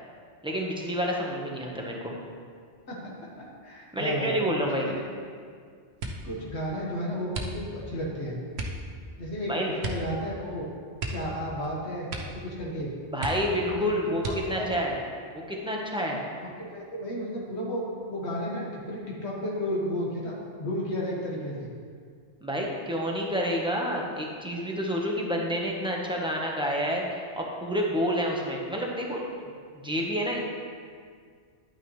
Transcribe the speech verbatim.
लेकिन बिजली वाला समझ में नहीं आता मेरे को। मैं लिटरली बोल रहा हूँ भाई, कुछ गाने जो है ना वो अच्छी लगती है, जैसे भाई याद है वो क्या बात है कुछ करके भाई, बिल्कुल वो तो कितना अच्छा है, वो कितना अच्छा है भाई। उसने पूरा वो वो गाने ना टिकटॉक पे वो वो किया था, रूल किया था एक तरीके से। भाई क्यों नहीं करेगा, एक चीज भी तो सोचो कि बंदे ने इतना अच्छा गाना गाया है और पूरे बोल हैं उसमें, मतलब देखो जे भी है ना